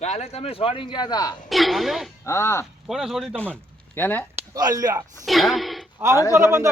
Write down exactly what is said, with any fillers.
કાલે તમે છોડી ગયા હતા. હા કોને છોડી તમને? કેને? અલ્યા હા આ હું કરો બંધ